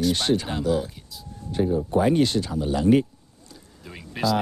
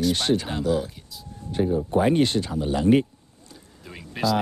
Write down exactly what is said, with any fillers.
市场的这个管理市场的能力。